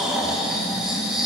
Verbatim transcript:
(no speech)